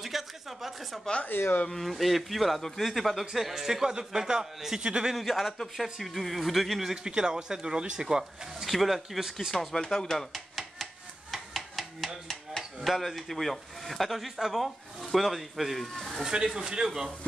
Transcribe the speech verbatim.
En tout cas très sympa, très sympa et, euh, et puis voilà, donc n'hésitez pas. Donc c'est ouais, quoi donc Belta, si tu devais nous dire à la Top Chef, si vous, vous deviez nous expliquer la recette d'aujourd'hui, c'est quoi? Ce qui veut, la, qui veut ce qui se lance, Balta ou Dal? Dal, vas-y, t'es bouillant. Attends juste avant. Oh non, vas-y, vas-y, vas-y. On fait les faux filets ou pas?